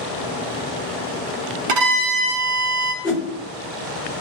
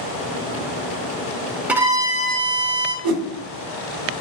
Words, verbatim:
(no speech)